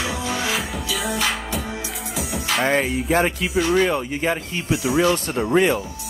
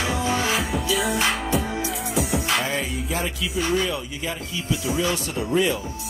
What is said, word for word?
Hey, you gotta keep it real. You gotta keep it the realest of the real.